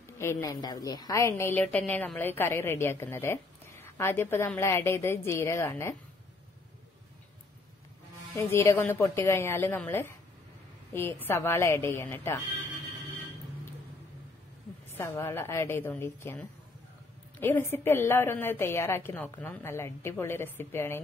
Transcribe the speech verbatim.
എണ്ണ ഉണ്ടാവില്ലേ, ആ എണ്ണയിലോട്ട് തന്നെ നമ്മൾ കറി റെഡിയാക്കുന്നത്. ആദ്യം ഇപ്പൊ നമ്മൾ ആഡ് ചെയ്ത് ജീരകമാണ്. ജീരകം ഒന്ന് പൊട്ടി കഴിഞ്ഞാൽ നമ്മൾ ഈ സവാള ആഡ് ചെയ്യാണ് കേട്ടോ. സവാള ആഡ് ചെയ്തുകൊണ്ടിരിക്കുകയാണ്. ഈ റെസിപ്പി എല്ലാവരും ഒന്ന് തയ്യാറാക്കി നോക്കണം. നല്ല അടിപൊളി റെസിപ്പിയാണ്.